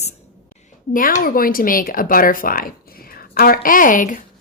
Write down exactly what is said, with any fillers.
Now we're going to make a butterfly. Our egg